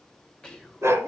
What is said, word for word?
Q.